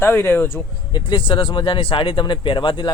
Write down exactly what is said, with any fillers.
બતાવી રહ્યો છું. એટલી સરસ મજાની સાડી તમને પહેરવાથી